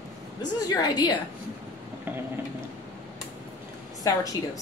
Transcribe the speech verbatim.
This is your idea. Sour Cheetos.